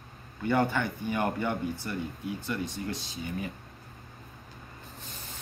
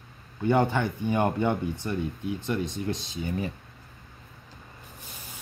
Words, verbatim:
不要太低哦，不要比这里低，这里是一个斜面。